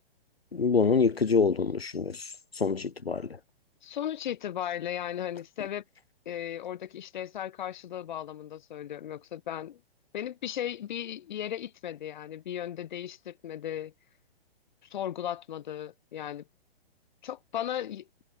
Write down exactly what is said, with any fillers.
bunun yıkıcı olduğunu düşünüyorsun sonuç itibariyle. Sonuç itibariyle yani hani sebep e, oradaki işlevsel karşılığı bağlamında söylüyorum. Yoksa ben beni bir şey bir yere itmedi yani bir yönde değiştirtmedi, sorgulatmadı. Yani çok bana